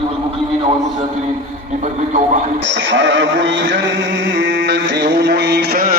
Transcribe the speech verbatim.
والمقيمين والمسافرين من برك وبحرك. أصحاب الجنة هم الفائزون.